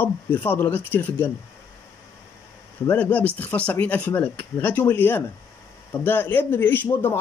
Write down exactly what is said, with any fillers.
اب بيرفعوا درجات كتير في الجنه، فبالك بقى باستغفار سبعين ألف ملك لغايه يوم القيامه. طب ده الابن بيعيش مده